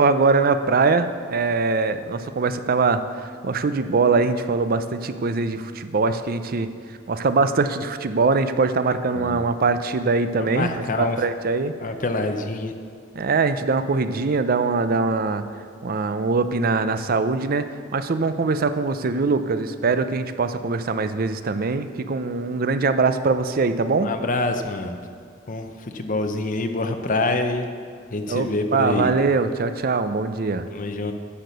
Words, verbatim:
Agora na praia, é, nossa conversa tava um show de bola aí, a gente falou bastante coisa aí de futebol, acho que a gente gosta bastante de futebol, né? A gente pode estar marcando uma, uma partida aí também, mais pra Marcar frente aí. uma peladinha. É, a gente dá uma corridinha, dá uma, dá uma, uma- um up na, na saúde, né? Mas foi bom conversar com você, viu, Lucas? Espero que a gente possa conversar mais vezes também. Fica um, um grande abraço pra você aí, tá Um bom? abraço, mano. Bom futebolzinho aí, boa praia. E a gente se vê por Opa, aí. valeu, tchau, tchau, um bom dia. Tamo junto.